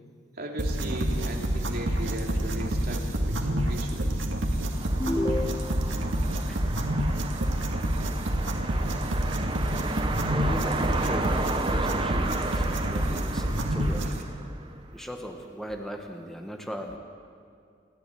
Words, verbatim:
Have you seen anything lately that really stuck with you visually? Movies are my favorite, especially those set in cinematography. The shots of wildlife in their natural